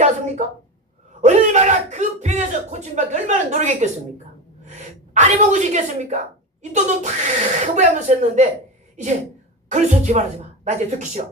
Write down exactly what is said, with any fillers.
있습니까? 얼마나 그 병에서 고침받기 얼마나 노력했겠습니까? 안 해보고 싶겠습니까? 이 돈도 다 후회하면서 했는데 이제 그래서 제발하지 마. 나 이제 듣기 싫어.